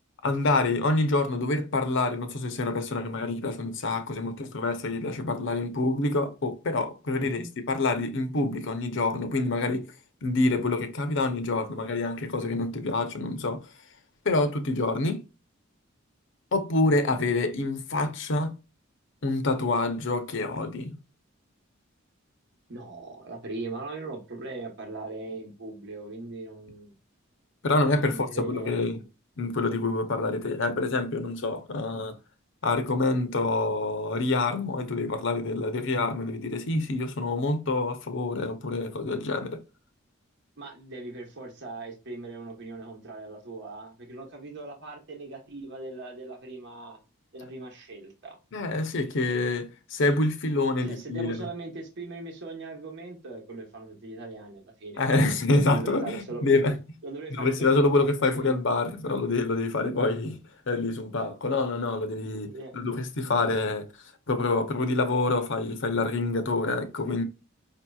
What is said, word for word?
andare ogni giorno, dover parlare, non so se sei una persona che magari gli piace un sacco, sei molto estroversa, gli piace parlare in pubblico, o però preferiresti parlare in pubblico ogni giorno, quindi magari dire quello che capita ogni giorno, magari anche cose che non ti piacciono, non so, però tutti i giorni, oppure avere in faccia un tatuaggio che odi. No, la prima, no, io non ho problemi a parlare in pubblico, quindi non, Però non è per non forza quello credo. che, quello di cui vuoi parlare te. Eh, per esempio, non so, eh, argomento riarmo e tu devi parlare del, del riarmo e devi dire sì, sì, io sono molto a favore, oppure cose del genere. Ma devi per forza esprimere un'opinione contraria alla tua? Perché non ho capito la parte negativa della, della prima, della prima scelta. Eh sì, è che segui il filone Cioè, di se devo chi... solamente esprimermi su ogni argomento, è come fanno tutti gli italiani alla fine. Eh sì, Non dovrei esatto, fare solo quello. Deve- Non dovrei fare dovresti solo fare solo quello quello. che fai fuori al bar, però lo devi, lo devi fare poi eh, lì su un palco. No, no, no, lo devi, Eh, lo dovresti fare proprio, proprio di lavoro, fai, fai l'arringatore, ecco, quindi...